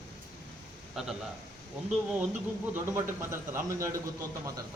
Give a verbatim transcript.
ಅದಲ್ಲ, ಒಂದು ಒಂದು ಗುಂಪು ದೊಡ್ಡ ಮಟ್ಟಕ್ಕೆ ಮಾತಾಡ್ತಾರೆ, ರಾಮಲಿಂಗಾರೆಡ್ಡಿ ಗೊತ್ತು ಅಂತ ಮಾತಾಡ್ತಾರೆ.